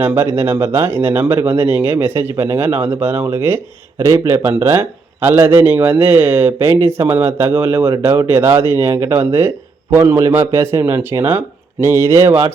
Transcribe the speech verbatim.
Number இந்த number தான். இந்த நம்பருக்கு வந்து நீங்கள் மெசேஜ் பண்ணுங்கள். நான் வந்து பார்த்தீங்கன்னா உங்களுக்கு ரீப்ளை பண்ணுறேன். அல்லது நீங்கள் வந்து பெயிண்டிங் சம்மந்தமான தகவல் ஒரு டவுட் ஏதாவது என்கிட்ட வந்து ஃபோன் மூலிமா பேசணும்னு நினச்சிங்கன்னா நீங்கள் இதே வாட்ஸ்அப்